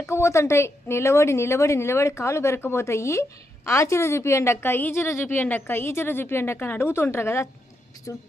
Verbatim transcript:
బెరకపోతుంటాయి, నిలబడి నిలబడి నిలబడి కాళ్ళు బెరకపోతాయి. ఆ చీర చూపియండి అక్క, ఈ చీర చూపియండి అక్క, ఈ చీర చూపియండి అక్క అని అడుగుతుంటారు కదా.